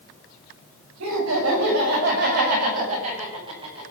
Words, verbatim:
(no speech)